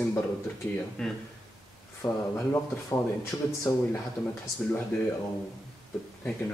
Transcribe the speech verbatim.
برا تركيا. فبهالوقت الفاضي انت شو بتسوي لحتى ما تحس بالوحده او هيك